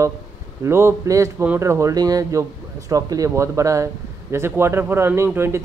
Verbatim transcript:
लो placed promoter holding है जो stock के लिए बहुत बड़ा है। जैसे क्वार्टर फोर अर्निंग ट्वेंटी